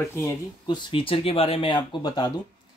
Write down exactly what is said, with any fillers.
रखी है जी। कुछ फीचर के बारे में आपको बता दूं